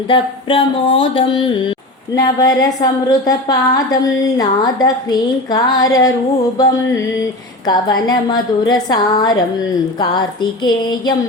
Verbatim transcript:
प्रमोदं नवरसमृतपादं नादह्रीङ्काररूपं कवनमधुरसारं कार्तिकेयं